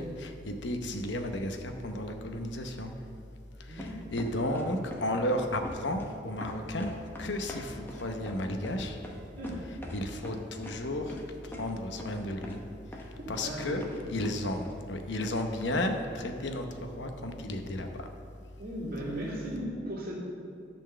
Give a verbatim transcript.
été exilés à Madagascar pendant la colonisation. Et donc, on leur apprend aux Marocains que si vous croisez un Malgache, il faut toujours prendre soin de lui. Parce qu'ils ont, ils ont bien traité notre roi quand il était là-bas.